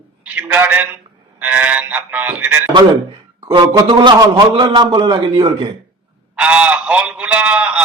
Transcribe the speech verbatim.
Kim garden and আপনার বলেন কতগুলো হল হলগুলোর নাম বলেন আগে নিউ ইয়র্কে হলগুলা